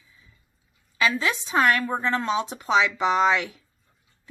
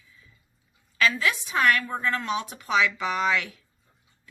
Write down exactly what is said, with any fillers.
And this time we're going to multiply by